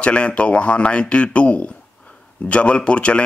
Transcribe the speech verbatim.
चलें तो वहाँ बानवे, जबलपुर चलें